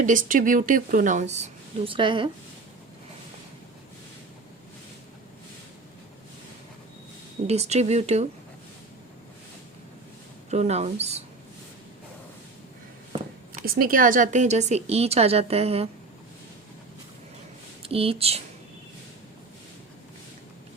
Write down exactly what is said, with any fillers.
Distributive pronounce दूसरा है distributive pronounce. इसमें क्या आ जाते हैं, जैसे ईच आ जाता है, ईच,